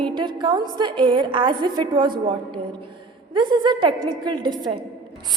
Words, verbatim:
meter counts the air as if it was water. This is a technical defect.